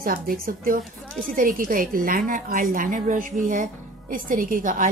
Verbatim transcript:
आप देख सकते हो। इसी तरीके का एक लाइनर आई लाइनर ब्रश भी है। इस तरीके का